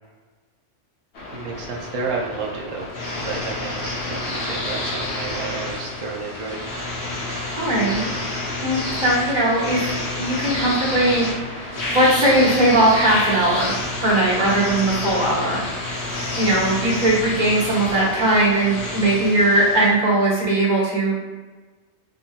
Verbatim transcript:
Makes sense there. I've loved it though. But I can listen to it just thoroughly through. Alright. So, you know, if you can comfortably, let's say you save off half an hour per night rather than the full hour. You know, you could regain some of that time, and maybe your end goal is to be able to